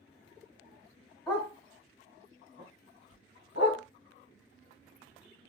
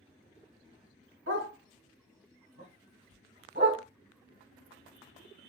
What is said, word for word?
(no speech)